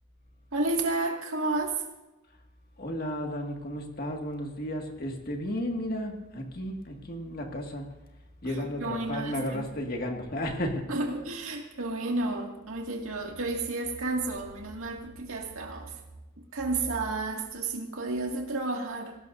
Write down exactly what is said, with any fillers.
Hola Isaac, ¿cómo vas? Hola Dani, ¿cómo estás? Buenos días. Este, bien, mira, aquí, aquí en la casa, llegando a Qué bueno, trabajar, me ¿viste? agarraste llegando. Qué bueno. Oye, yo, yo hoy sí descanso, menos mal porque ya estaba cansada estos cinco días de trabajar.